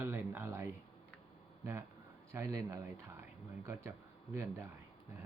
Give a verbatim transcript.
เลนส์อะไรนะใช้เลนส์อะไรถ่ายมันก็จะเลื่อนได้